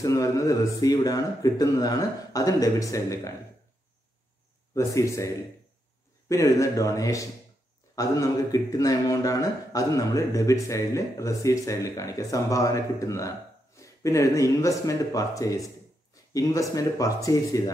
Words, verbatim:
എന്ന് പറയുന്നത് റിസീവ്ഡ് ആണ്, കിട്ടുന്നതാണ്. അതും ഡെബിറ്റ് സൈഡിലേക്കാണ്, റിസീവ്ഡ് സൈഡിൽ. പിന്നെ വരുന്നത് ഡൊണേഷൻ, അതും നമുക്ക് കിട്ടുന്ന എമൗണ്ട് ആണ്, അതും നമ്മൾ ഡെബിറ്റ് സൈഡിൽ റിസീവ്ഡ് സൈഡിൽ കാണിക്കുക, സംഭാവന കിട്ടുന്നതാണ്. പിന്നെ വരുന്നത് ഇൻവെസ്റ്റ്മെന്റ് പർച്ചേസ്ഡ്, ഇൻവെസ്റ്റ്മെന്റ് പർച്ചേസ് ചെയ്താണ്.